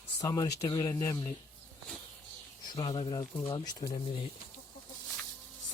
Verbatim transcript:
Saman işte böyle nemli. Şurada biraz kuru kalmış da önemli değil.